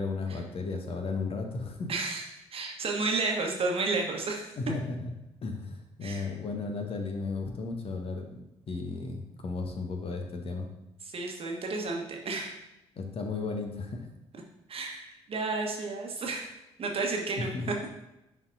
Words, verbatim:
unas bacterias ahora en un rato. Estás muy lejos, estás muy lejos. Eh, bueno, Natalie, me gustó mucho hablar y con vos un poco de este tema. Sí, estuvo interesante. Está muy bonita. Gracias. No te voy a decir que no.